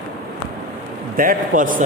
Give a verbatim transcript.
that person